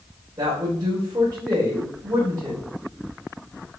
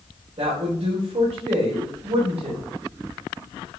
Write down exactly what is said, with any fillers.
That would do for today, wouldn't it?